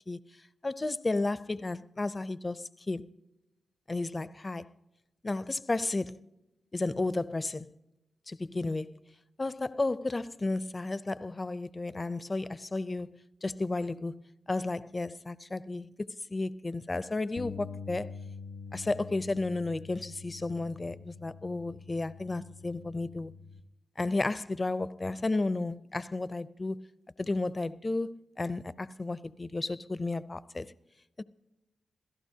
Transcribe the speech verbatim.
He, I was just there laughing, and that's how he just came. And he's like, "Hi." Now, this person is an older person to begin with. I was like, "Oh, good afternoon, sir." I was like, "Oh, how are you doing? I'm sorry, I saw you just a while ago." I was like, "Yes, actually, good to see you again, sir." So, do you work there? I said, "Okay." He said, "No, no, no. He came to see someone there." It was like, "Oh, okay. I think that's the same for me, too." And he asked me, "Do I work there?" I said, "No, no." He asked me what I do. I told him what I do, and I asked him what he did. He also told me about it.